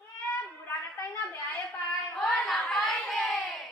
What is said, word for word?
예, 물 안 했다 이나 매 아예 발. 어, 나빠이네.